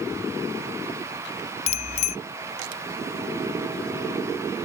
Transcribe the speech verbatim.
(no speech)